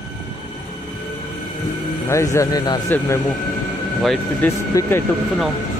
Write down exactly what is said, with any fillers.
Nice journey in R C M Memo. White. This pic I took now.